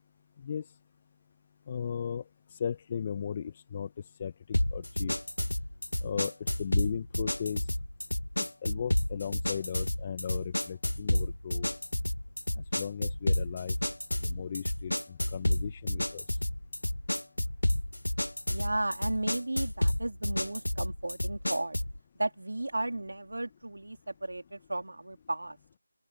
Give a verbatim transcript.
Yes, uh, exactly. Memory. It's not a static archive. Uh, it's a living process. It evolves alongside us and uh, reflecting our growth. As long as we are alive, memory is still in conversation with us. Yeah, and maybe that is the most comforting thought, that we are never truly separated from our past.